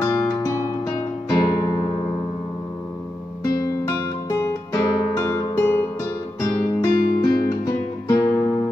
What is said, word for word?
(no speech)